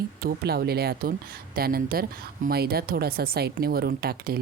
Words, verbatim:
तूप लावलेलं आहे आतून. त्यानंतर मैदा थोडासा साईडने वरून टाकलेला